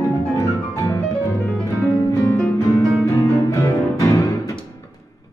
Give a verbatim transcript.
(no speech)